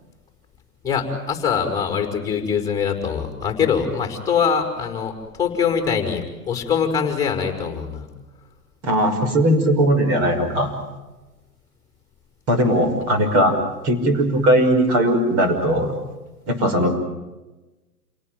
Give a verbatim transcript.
いや、朝は割とぎゅうぎゅう詰めだと思う。あ、けど、まあ人は、あの、東京みたいに押し込む感じではないと思うな。ああ、さすがにそこまでではないのか。まあでも、あれか、結局都会に通うとなると、やっぱその、